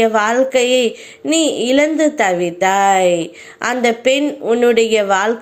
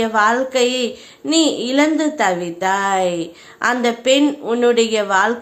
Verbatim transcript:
வாழ்க்கையை நீ இழந்து தவித்தாய். அந்த பெண் உன்னுடைய வாழ்க்கை